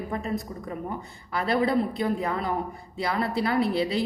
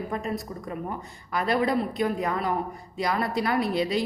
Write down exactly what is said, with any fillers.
Importance கொடுக்குறோமோ அதை விட முக்கியம் தியானம். தியானத்தினால் நீங்கள் எதையும்